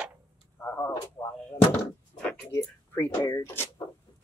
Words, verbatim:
Oh, wow. Get prepared.